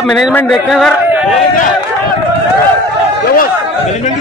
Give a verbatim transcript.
Management देखते हैं sir.